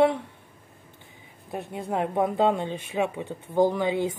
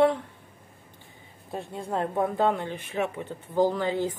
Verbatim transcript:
Даже не знаю, бандан или шляпу, этот волнорейс.